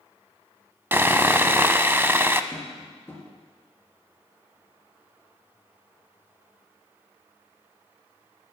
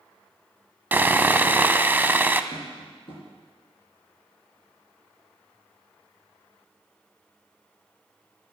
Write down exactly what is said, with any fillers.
(no speech)